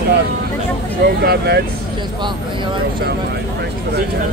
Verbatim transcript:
Well done, lads. Cheers, pal. Well done, mate. Thanks for that.